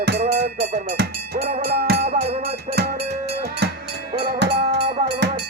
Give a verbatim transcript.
सर्वांचा परिणाम. बोला बोला बाळगोमात बोला बोला बाळगोमात